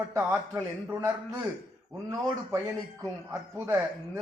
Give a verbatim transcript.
ஆற்றல் என்றுணர்ந்து உன்னோடு பயணிக்கும் அற்புத